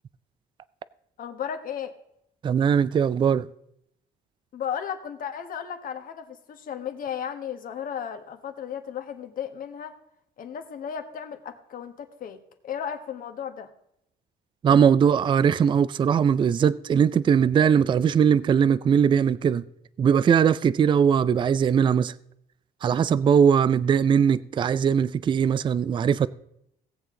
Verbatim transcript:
اخبارك ايه؟ تمام، انت ايه اخبارك؟ بقول لك كنت عايزه اقول لك على حاجه في السوشيال ميديا، يعني ظاهره الفتره ديت الواحد متضايق منها. الناس اللي هي بتعمل اكونتات فيك، ايه رايك في الموضوع ده؟ لا، موضوع آه، رخم قوي بصراحه، ومن- بالذات اللي انت بتبقى متضايق اللي ما تعرفيش مين اللي مكلمك ومين اللي بيعمل كده. وبيبقى فيها اهداف كتيره هو بيبقى عايز يعملها مثلا، على حسب بقى هو متضايق منك عايز يعمل فيكي ايه مثلا، معرفه.